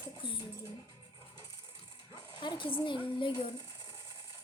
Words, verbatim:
Çok üzüldüm. Herkesin elinde gör